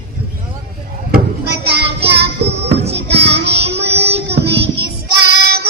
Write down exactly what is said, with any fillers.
बता क्या पूछता है मुल्क में किसका